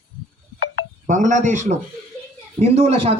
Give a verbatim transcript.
బంగ్లాదేశ్లో హిందువుల శాతం